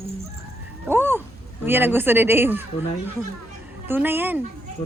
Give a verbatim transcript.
Oh, yan ang gusto ni Dave. Tunay? Tunay yan.